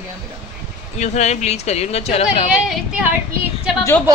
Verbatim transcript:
यूसरा ने ब्लीच करी, उनका चेहरा खराब है। इतनी हार्ड ब्लीच जब जो